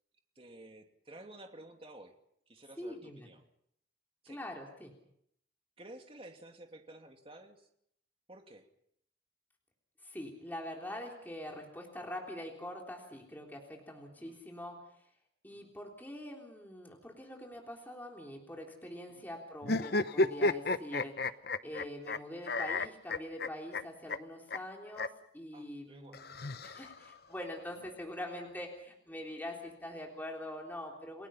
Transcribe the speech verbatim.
Te traigo una pregunta hoy. Quisiera Sí, saber tu dime. opinión. Sí. Claro, sí. ¿Crees que la distancia afecta a las amistades? ¿Por qué? Sí, la verdad es que respuesta rápida y corta, sí, creo que afecta muchísimo. ¿Y por qué? mm, Porque es lo que me ha pasado a mí, por experiencia propia, te podría decir. Eh, me mudé de país, cambié de país hace algunos años Ah, yo y igual. mm, bueno, entonces seguramente me dirás si estás de acuerdo o no, pero bueno.